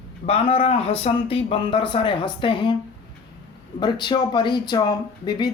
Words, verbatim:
बानरा हसन्ति, बंदर सारे हंसते हैं। वृक्षों परी च विविध